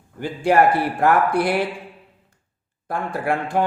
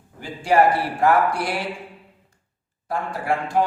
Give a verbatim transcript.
विद्या की प्राप्ति हेतु तंत्र ग्रंथों